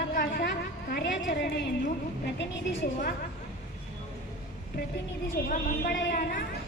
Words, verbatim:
ಬಾಹ್ಯಾಕಾಶ ಕಾರ್ಯಾಚರಣೆಯನ್ನು ಪ್ರತಿನಿಧಿಸುವ ಪ್ರತಿನಿಧಿಸುವ ಮಂಗಳಯಾನ